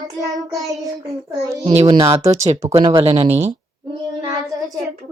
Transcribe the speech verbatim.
నీవు నాతో చెప్పుకొనవలెనని